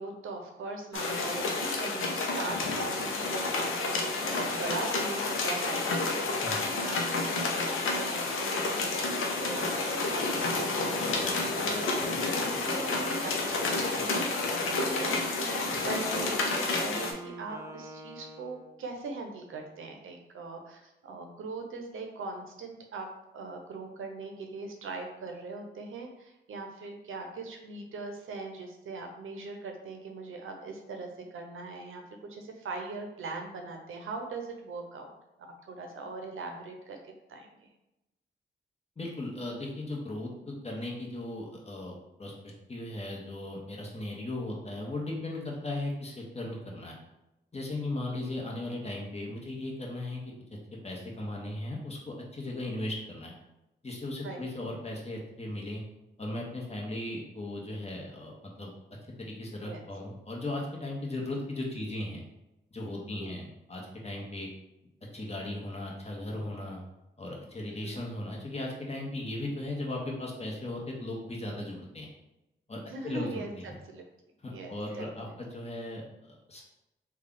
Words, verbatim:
वो तो of course माना जाएगा ही नहीं। आप अ, जो आपने बहुत बड़ा रूल सेट किया है पर मुझे ये बताइए कि आप इस चीज को कैसे हैंडल करते हैं? Like growth is like constant, आप ग्रो करने के लिए स्ट्राइव कर रहे होते हैं, या फिर क्या कुछ मीटर्स हैं जिससे आप मेजर करते हैं कि मुझे अब इस तरह से करना है, या फिर कुछ ऐसे फाइव ईयर प्लान बनाते हैं? How does it work out? आप थोड़ा सा और इलैबोरेट करके बताएंगे? बिल्कुल अ, देखिए जो ग्रोथ करने की जो प्रोस्पेक्टिव है, जो मेरा सिनेरियो होता है, वो डिपेंड करता है किस सेक्टर में करना है। जैसे कि मान लीजिए आने वाले टाइम पे मुझे ये करना है कि कुछ अच्छे पैसे कमाने हैं, उसको अच्छी जगह इन्वेस्ट करना है, जिससे उसे थोड़े से राइट। और पैसे अच्छे मिलें और मैं अपने फैमिली को जो है अ, मतलब अच्छे तरीके से रख यस। पाऊँ और जो आज के टाइम पे ज़रूरत की जो चीज़ें हैं, जो होती जी। हैं आज के टाइम पे अच्छी गाड़ी होना, अच्छा घर होना और अच्छे रिलेशंस होना क्योंकि आज के टाइम पे ये भी तो है जब आपके पास पैसे होते हैं तो लोग भी ज़्यादा जुड़ते हैं और अच्छे लोग जुड़ते यस, हैं। एब्सोल्युटली, यस, और आपका डेफिनेटली। जो है अ, स